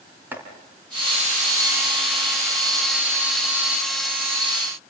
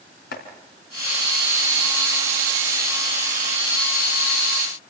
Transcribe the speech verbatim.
(no speech)